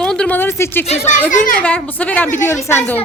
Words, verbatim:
Dondurmaları seçeceksiniz. Öbürünü de ver. Musa veren biliyorum sen de